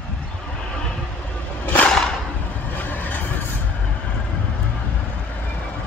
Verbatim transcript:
(no speech)